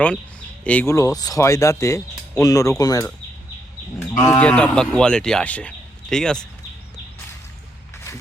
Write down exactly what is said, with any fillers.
কারণ এইগুলো ছয় দাঁতে অন্য রকমের গেট আপ বা কোয়ালিটি আসে। ঠিক আছে।